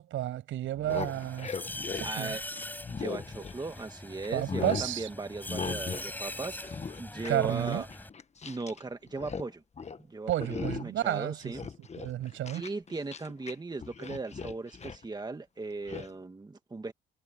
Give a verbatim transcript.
Pa, que lleva... Ah, lleva choclo, así es, papas, lleva también varias variedades de papas, lleva... Carne. No, carne, lleva pollo, lleva pollo, pollo desmechado, ah, sí, desmechado. Y tiene también, y es lo que le da el sabor especial, eh, un vegetal